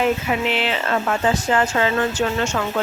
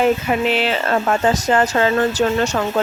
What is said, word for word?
এখানে বাতাসা ছড়ানোর জন্য সংকল্প